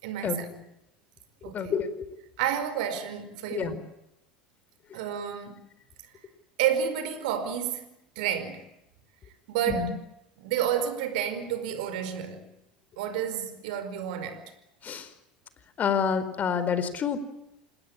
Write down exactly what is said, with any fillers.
in myself. Okay. Okay. Okay. I have a question for Yeah. you. Um, Everybody copies trend, but Hmm. they also pretend to be original. What is your view on it? Uh, uh, that is true.